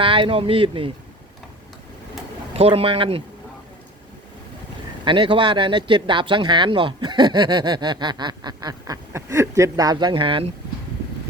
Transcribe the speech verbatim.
ตายเนาะมีดนี่ทรมานอันนี้เขาว่าอะไรนะเจ็ดดาบสังหารบ่ เจ็ดดาบสังหาร